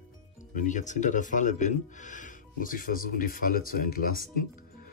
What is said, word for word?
Wenn ich jetzt hinter der Falle bin, muss ich versuchen, die Falle zu entlasten.